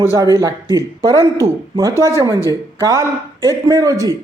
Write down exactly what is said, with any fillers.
मोजावे लागतील. परंतु महत्त्वाचे म्हणजे काल एक मे रोजी